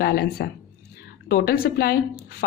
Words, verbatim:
balance है. Total supply